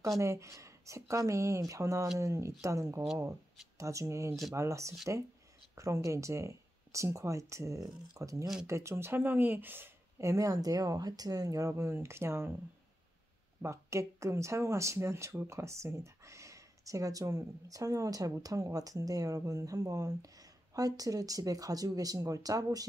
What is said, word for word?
약간의 색감이 변화는 있다는 거, 나중에 이제 말랐을 때 그런 게 이제 징크 화이트거든요. 그러니까 좀 설명이 애매한데요. 하여튼 여러분 그냥 맞게끔 사용하시면 좋을 것 같습니다. 제가 좀 설명을 잘 못한 것 같은데 여러분 한번 화이트를 집에 가지고 계신 걸 짜보시